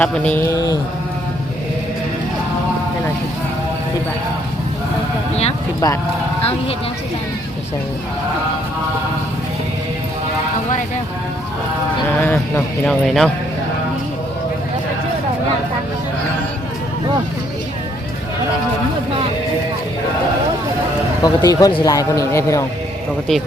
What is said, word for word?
ครับวันนี้เป็นอะไรสิบบาทเนี่ยสิบบาทเอาเห็ดยังสิบบาทไม่ใช่เอาไว้เด้ออ่าเนาะพี่น้องเลยเนาะปกติคนสิลายคนนี้ได้พี่น้องปกติ